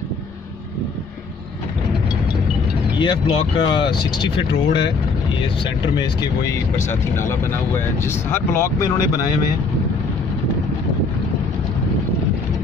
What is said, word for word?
ये F block का sixty feet road है। ये सेंटर में इसके वही बरसाती नाला बना हुआ है, जिस हर ब्लॉक में इन्होंने बनाए हुए हैं।